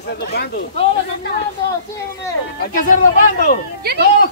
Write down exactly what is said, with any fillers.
Hay que hacerlo bando. Hay que hacerlo bando.